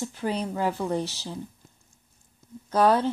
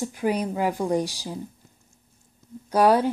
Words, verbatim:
supreme revelation. God